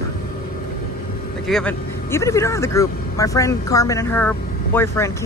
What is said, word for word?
Like you haven't, even if you don't have the group, my friend Carmen and her boyfriend came